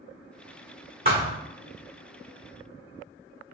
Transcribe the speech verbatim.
(no speech)